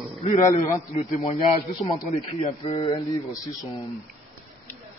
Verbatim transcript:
Lui, là, le, le témoignage. Nous sommes en train d'écrire un peu un livre sur son,